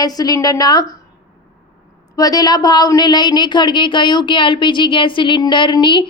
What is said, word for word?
gas સિલિન્ડરના વધેલા ભાવને લઈને ખડગે કહ્યું કે એલપીજી ગેસ સિલિન્ડરની